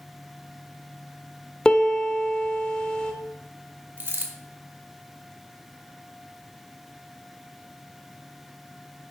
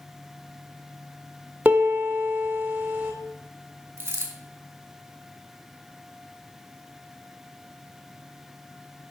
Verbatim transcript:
(no speech)